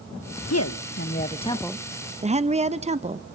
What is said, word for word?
Here's Henrietta Temple. The Henrietta Temple